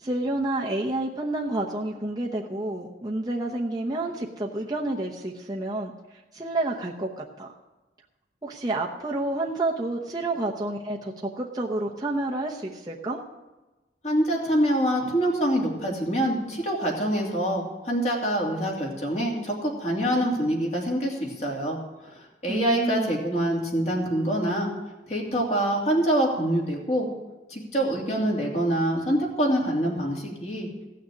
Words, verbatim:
진료나 에이아이 판단 과정이 공개되고 문제가 생기면 직접 의견을 낼 수 있으면 신뢰가 갈 것 같아. 혹시 앞으로 환자도 치료 과정에 더 적극적으로 참여를 할 수 있을까? 환자 참여와 투명성이 높아지면 치료 과정에서 환자가 의사 결정에 적극 관여하는 분위기가 생길 수 있어요. 에이아이가 음, 제공한 진단 근거나 데이터가 환자와 공유되고 직접 의견을 내거나 선택권을 갖는 방식이